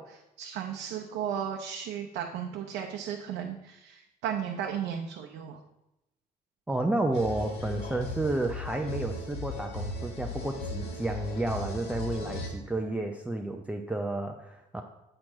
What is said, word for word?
尝试过去打工度假，就是可能半年到一年左右哦。哦，那我本身是还没有试过打工度假，不过即将要了，就在未来几个月是有这个。